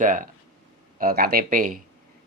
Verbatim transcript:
ada e, K T P.